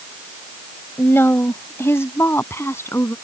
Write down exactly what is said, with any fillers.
No, his ball passed over.